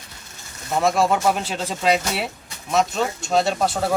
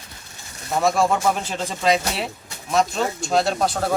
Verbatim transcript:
ধামাকা অফার পাবেন, সেটা হচ্ছে প্রাইস নিয়ে মাত্র ছয় হাজার পাঁচশো টাকা।